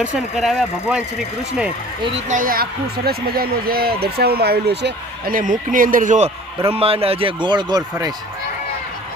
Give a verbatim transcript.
દર્શન કરાવ્યા ભગવાન શ્રી કૃષ્ણે એ રીતના અહીંયા આખું સરસ મજાનું જે દર્શાવવામાં આવેલું છે અને મુખની અંદર જો બ્રહ્માંડ જે ગોળ ગોળ ફરે છે.